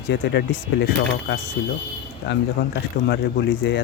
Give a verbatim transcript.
যেহেতু এটা ডিসপ্লে সহ কাজ ছিল, আমি যখন কাস্টমারে বলি যে